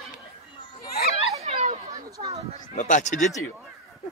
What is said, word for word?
No tak, děti.